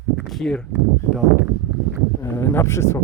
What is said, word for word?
kir do, na przysłop